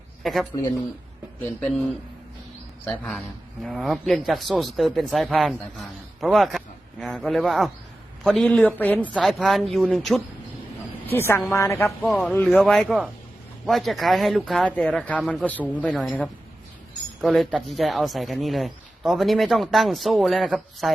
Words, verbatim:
ใช่ครับเปลี่ยนเปลี่ยนเป็นสายพานครับอ๋อเปลี่ยนจากโซ่สเตอร์เป็นสายพานสายพานเพราะว่าอ่าก็เลยว่าเอ้าพอดีเหลือไปเห็นสายพานอยู่หนึ่งชุดที่สั่งมานะครับก็เหลือไว้ก็ว่าจะขายให้ลูกค้าแต่ราคามันก็สูงไปหน่อยนะครับก็เลยตัดสินใจเอาใส่คันนี้เลยต่อไปนี้ไม่ต้องตั้งโซ่แล้วนะครับใส่